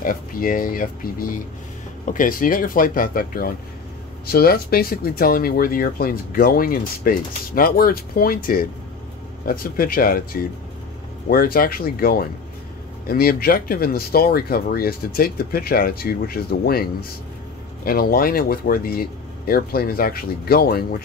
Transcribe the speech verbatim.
F P A, F P V. Okay, so you got your flight path vector on. So that's basically telling me where the airplane's going in space. Not where it's pointed. That's the pitch attitude. Where it's actually going. And the objective in the stall recovery is to take the pitch attitude, which is the wings, and align it with where the airplane is actually going, which